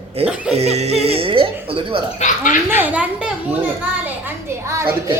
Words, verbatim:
ഒന്ന് രണ്ട് മൂന്ന് നാല് അഞ്ച് ആറ്